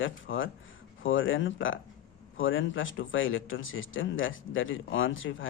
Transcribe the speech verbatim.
left for four n plus four n plus two pi electron system, that that is one three five